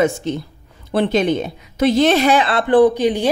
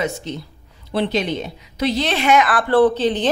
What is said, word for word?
की उनके लिए। तो ये है आप लोगों के लिए